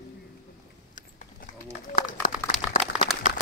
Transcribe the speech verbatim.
Bravo.